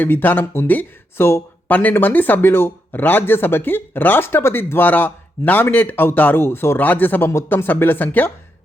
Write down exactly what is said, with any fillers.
విధానం ఉంది. సో పన్నెండు మంది సభ్యులు రాజ్యసభకి రాష్ట్రపతి ద్వారా నామినేట్ అవుతారు. సో రాజ్యసభ మొత్తం సభ్యుల సంఖ్య